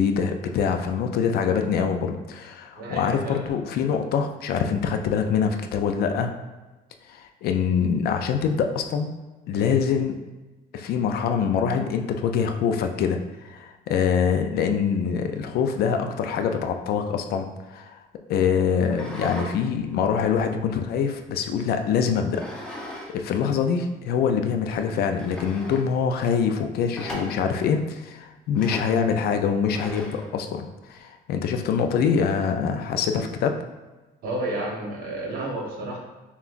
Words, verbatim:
ده بتاع، فالنقطة ديت عجبتني قوي برضه. وعارف برضه في نقطة مش عارف انت خدت بالك منها في الكتاب ولا لأ، ان عشان تبدأ اصلا لازم في مرحلة من المراحل انت تواجه خوفك كده. آه لان الخوف ده اكتر حاجة بتعطلك اصلا. آه يعني في مراحل الواحد يكون خايف بس يقول لا لازم ابدأ، في اللحظة دي هو اللي بيعمل حاجة فعلا. لكن طول ما هو خايف وكاشش ومش عارف ايه مش هيعمل حاجة ومش هيبدأ اصلا. انت شفت النقطة دي؟ آه، حسيتها في الكتاب. اه يا عم، آه، لا هو بصراحة